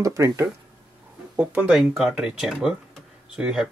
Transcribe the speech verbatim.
the printer, open the ink cartridge chamber. So you have